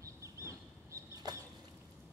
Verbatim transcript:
(no speech)